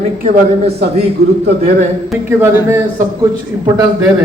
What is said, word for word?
के बारे में सभी गुरुत्व दे रहे हैं, के बारे में सब कुछ इम्पोर्टेंस दे रहे हैं।